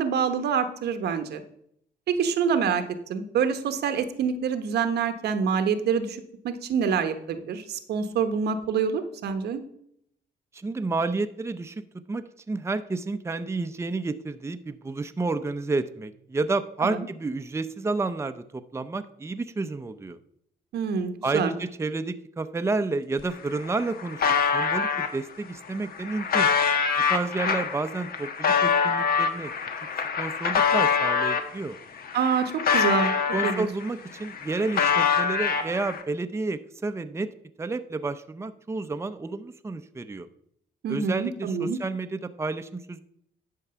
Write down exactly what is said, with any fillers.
bağlılığı arttırır bence. Peki şunu da merak ettim. Böyle sosyal etkinlikleri düzenlerken maliyetleri düşük tutmak için neler yapılabilir? Sponsor bulmak kolay olur mu sence? Şimdi maliyetleri düşük tutmak için herkesin kendi yiyeceğini getirdiği bir buluşma organize etmek ya da park Evet. gibi ücretsiz alanlarda toplanmak iyi bir çözüm oluyor. Hımm, güzel. Ayrıca çevredeki kafelerle ya da fırınlarla konuşup sembolik bir destek istemek de mümkün. Bu tarz yerler bazen topluluk etkinliklerine küçük sponsorluklar sağlayabiliyor. A, çok güzel, çok Sponsor ilginç. bulmak için yerel işletmelere veya belediyeye kısa ve net bir taleple başvurmak çoğu zaman olumlu sonuç veriyor. Hı hı, Özellikle tamam. sosyal medyada paylaşım söz